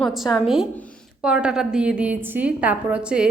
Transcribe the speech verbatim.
হচ্ছে আমি পরোটাটা দিয়ে দিয়েছি। তারপর হচ্ছে